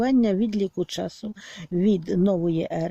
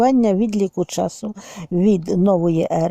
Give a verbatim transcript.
Відліку часу від нової ери